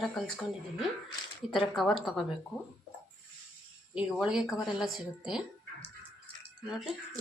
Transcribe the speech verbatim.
ಕಲಿಸ್ಕೊಂಡಿದ್ದೀನಿ. ಈ ಥರ ಕವರ್ ತಗೋಬೇಕು. ಈಗ ಹೋಳಿಗೆ ಕವರ್ ಎಲ್ಲ ಸಿಗುತ್ತೆ ನೋಡಿರಿ.